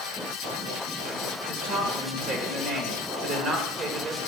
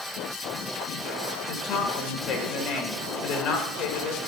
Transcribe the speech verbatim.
The top doesn't say the name. It does not say the